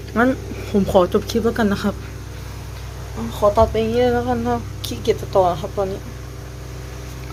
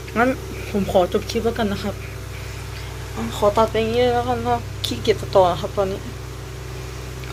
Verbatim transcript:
งั้นผมขอจบคลิปแล้วกันนะครับขอตัดไปอย่างนี้เลยแล้วกันเนาะขี้เกียจตัดต่อครับตอนนี้